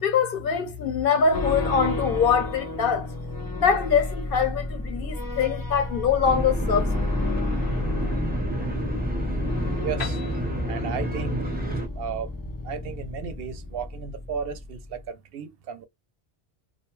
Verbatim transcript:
Because waves never hold on to what they touch. That lesson helped me to release things that no longer serves me. Yes, and I think, uh, I think in many ways, walking in the forest feels like a deep conversation